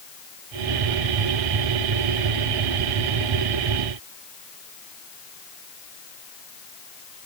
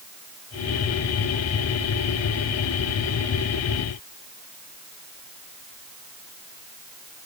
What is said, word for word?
(no speech)